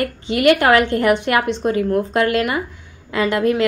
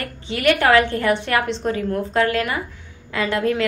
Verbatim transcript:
गीले टॉवल की हेल्प से आप इसको रिमूव कर लेना। एंड अभी मेरा